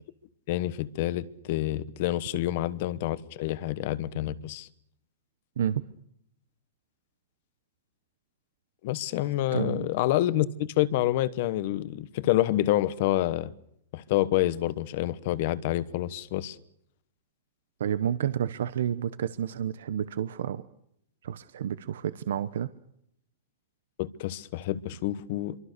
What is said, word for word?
تاني في التالت آه، تلاقي نص اليوم عدى وانت معملتش اي حاجة، قاعد مكانك بس. مم. بس يا عم طب. آه، على الأقل بنستفيد شوية معلومات. يعني الفكرة إن الواحد بيتابع محتوى محتوى كويس برضه، مش أي محتوى بيعدي عليه وخلاص بس. طيب ممكن ترشح لي بودكاست مثلا بتحب تشوفه أو شخص بتحب تشوفه تسمعه كده؟ بودكاست بحب أشوفه.